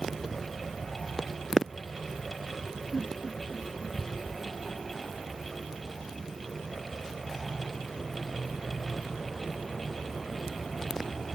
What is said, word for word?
(no speech)